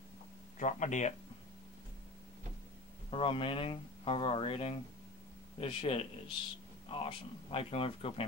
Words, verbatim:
drop my dip. Overall meaning, overall rating, this shit is awesome. Like, and leave a cool